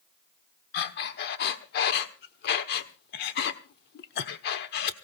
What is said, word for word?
(no speech)